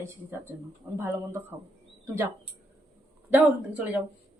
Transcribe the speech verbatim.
এসেছি তার জন্য আমি ভালো মন্দ খাবো। তুমি যাও যাও, চলে যাও।